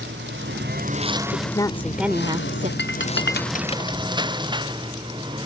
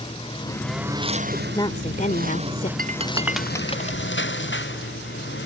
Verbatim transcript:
Effectivement, c'est le cas nih ha. Sip.